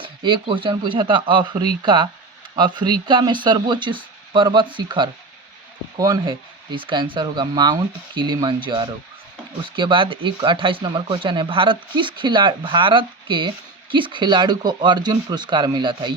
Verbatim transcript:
एक क्वेश्चन पूछा था अफ्रीका अफ्रीका में सर्वोच्च पर्वत शिखर कौन है? इसका आंसर होगा माउंट किलिमंजारो। उसके बाद एक अट्ठाईस नंबर क्वेश्चन है, भारत किस खिलाड़ी भारत के किस खिलाड़ी को अर्जुन पुरस्कार मिला था?